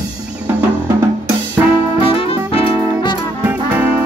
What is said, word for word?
(no speech)